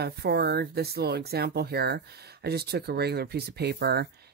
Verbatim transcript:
Uh, for this little example here, I just took a regular piece of paper